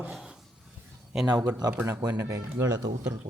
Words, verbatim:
એના વગર તો આપણને કોઈને કંઈ ગળે તો ઉતરતું